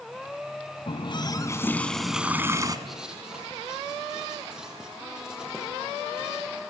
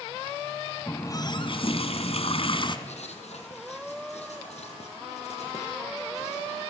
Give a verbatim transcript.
(no speech)